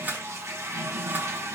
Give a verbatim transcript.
(no speech)